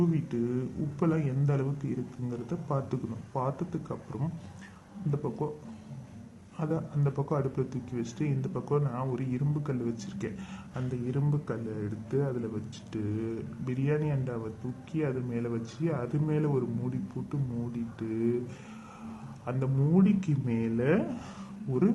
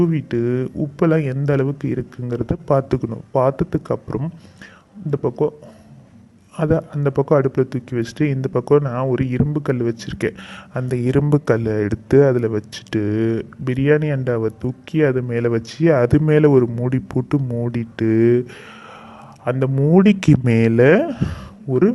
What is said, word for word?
தூவிட்டு உப்பெல்லாம் எந்த அளவுக்கு இருக்குங்கிறத பார்த்துக்கணும். பார்த்ததுக்கப்புறம் இந்த பக்கம் அதை அந்த பக்கம் அடுப்பில் தூக்கி வச்சுட்டு இந்த பக்கம் நான் ஒரு இரும்பு கல் வச்சுருக்கேன். அந்த இரும்பு கல்லை எடுத்து அதில் வச்சுட்டு பிரியாணி அண்டாவை தூக்கி அது மேலே வச்சு அது மேலே ஒரு மூடி போட்டு மூடிட்டு அந்த மூடிக்கு மேலே ஒரு